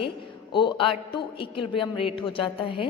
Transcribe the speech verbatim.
O R to equilibrium rate हो जाता है